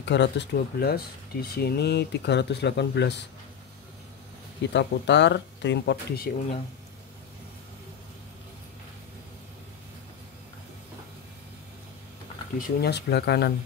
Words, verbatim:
tiga ratus dua belas, di sini tiga ratus delapan belas. Kita putar trim port D C U-nya. D C U-nya sebelah kanan.